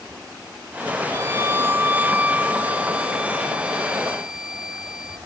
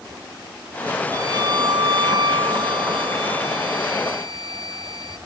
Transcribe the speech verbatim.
(no speech)